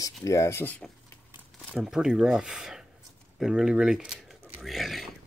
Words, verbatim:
yeah, it's just been pretty rough. Been really, really, really,